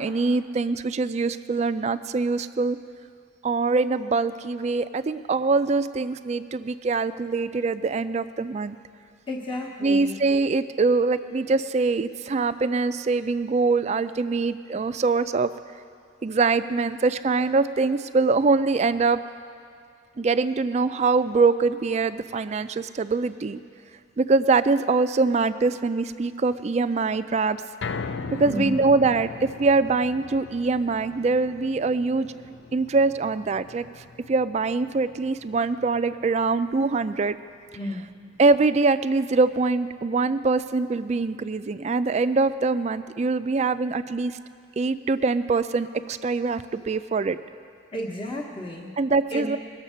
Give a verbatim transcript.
any things which is useful or not so useful, or in a bulky way. I think all those things need to be calculated at the end of the month. We Exactly. say it uh, like we just say it's happiness, saving goal, ultimate uh, source of excitement. Such kind of things will only end up getting to know how broken we are at the financial stability, because that is also matters when we speak of E M I traps, because we know that if we are buying through E M I there will be a huge interest on that. Like if you are buying for at least one product around two hundred, every day at least zero point one percent will be increasing. At the end of the month you will be having at least eight to ten percent extra you have to pay for it. Exactly. And that's is, It